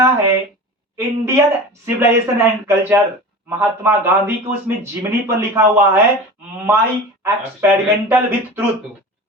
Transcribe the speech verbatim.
है Indian civilisation and culture, Mahatma Gandhi को उसमें जिमनी पर लिखा हुआ है माई एक्सपेरिमेंटल विथ ट्रूथ।